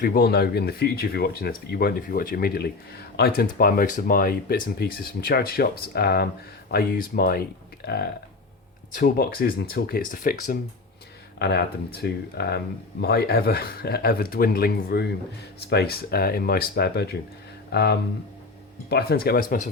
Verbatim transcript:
will know in the future if you're watching this, but you won't if you watch it immediately. I tend to buy most of my bits and pieces from charity shops. Um, I use my uh, toolboxes and toolkits to fix them, and add them to um, my ever ever dwindling room space uh, in my spare bedroom. Um, but I tend to get most of my stuff